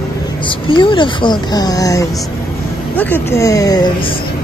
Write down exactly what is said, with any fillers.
It's beautiful, guys. Look at this.